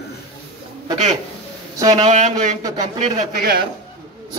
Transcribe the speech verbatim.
Okay, so now I am going to complete the figure.